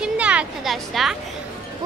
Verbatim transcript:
Şimdi arkadaşlar